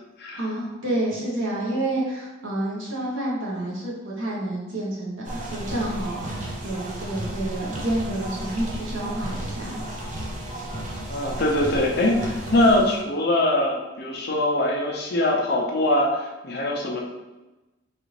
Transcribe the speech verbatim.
哦，对，是这样。因为，呃，吃完饭本来是不太能健身的，就正好有有这个间隔的时间去消化一下。啊，对对对，哎，那除了比如说玩游戏啊、跑步啊，你还有什么